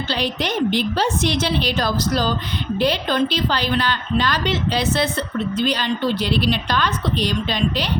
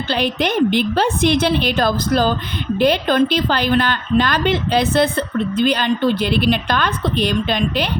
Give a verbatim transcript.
అయితే big boss season eight హౌస్లో day twenty ఫైవ్న Nabeel SS Prithvi అంటూ జరిగిన టాస్క్ ఏమిటంటే